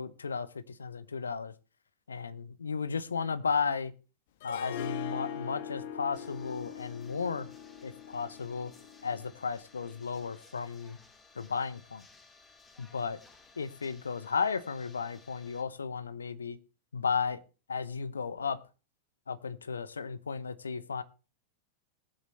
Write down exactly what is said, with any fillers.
two dollars and fifty cents and two dollars. And you would just want to buy uh, as much as possible and more, if possible, as the price goes lower from your buying point. But if it goes higher from your buying point, you also want to maybe buy as you go up, up into a certain point. Let's say you find